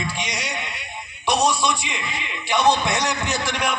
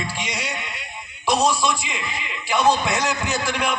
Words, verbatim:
किए हैं, तो वो सोचिए क्या वो पहले प्रियतन में